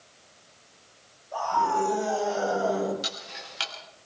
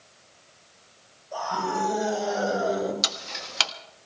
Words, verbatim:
(no speech)